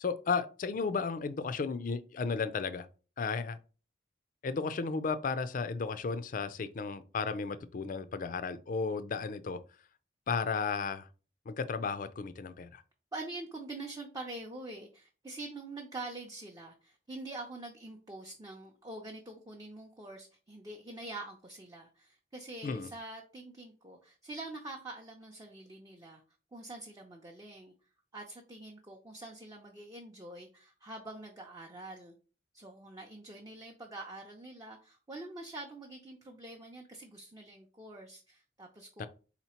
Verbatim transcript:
So, ah, sa inyo ho ba ang edukasyon yu ano lang talaga, ah, edukasyon ho ba para sa edukasyon sa sake ng para may matutunan at pag-aaral o daan ito para magkatrabaho at kumita ng pera? Paano 'yan kombinasyon pareho, eh. Kasi nung nag-college sila, hindi ako nag-impose ng, "Oh, ganito kunin mong course." Hindi, hinayaan ko sila. Kasi Mm. sa thinking ko, sila ang nakakaalam ng sarili nila kung saan sila magaling at sa tingin ko kung saan sila mag-e-enjoy habang nag-aaral. So, kung na-enjoy nila yung pag-aaral nila, walang masyadong magiging problema niyan kasi gusto nila yung course. Tapos Ta kung